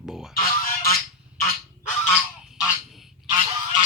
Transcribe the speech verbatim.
Boa.